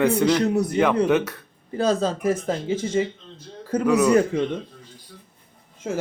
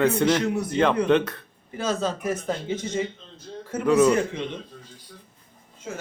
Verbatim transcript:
Işığımız yaptık. Birazdan testten geçecek. Kırmızı Durur. yakıyordu.